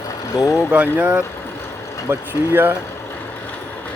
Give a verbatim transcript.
ਦੋ ਗਾਈਆਂ, ਬੱਚੀ ਆ।